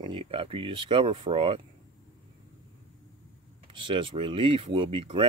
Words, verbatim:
when you after you discover fraud, it says relief will be granted.